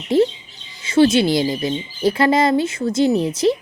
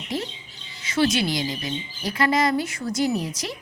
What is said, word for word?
সুজি নিয়ে নেবেন। এখানে আমি সুজি নিয়েছি